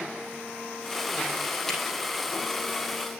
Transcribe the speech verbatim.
(no speech)